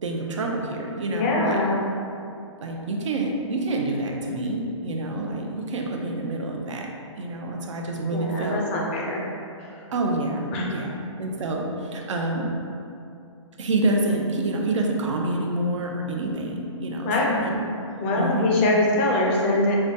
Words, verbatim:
think of trouble here, you know, like Yeah. like you can't you can't do that to me, you know, like you can't put me in the middle of that, you know, and so I just really Yeah, felt that's not fair. oh yeah, yeah. And so um he doesn't he, you know, he doesn't call me anymore or anything, you know, so Well, I don't well, he um showed his colors, didn't it?